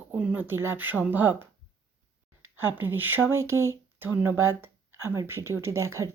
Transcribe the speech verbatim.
উন্নতি লাভ সম্ভব। আপনাদের সবাইকে ধন্যবাদ আমার ভিডিওটি দেখার